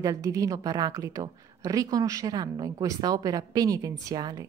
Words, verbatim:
dal divino Paraclito riconosceranno in questa opera penitenziale